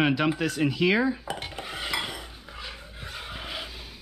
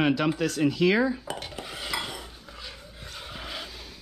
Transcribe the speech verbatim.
I'm gonna dump this in here.